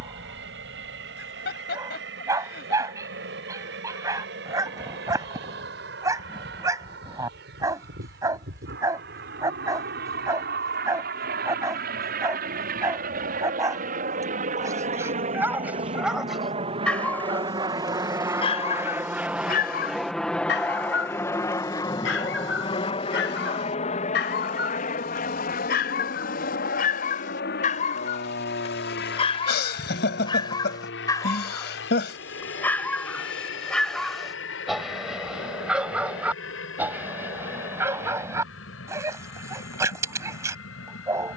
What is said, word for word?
(no speech)